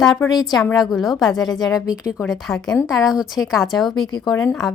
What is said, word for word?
তারপরে এই চামড়াগুলো বাজারে যারা বিক্রি করে থাকেন তারা হচ্ছে কাঁচাও বিক্রি করেন।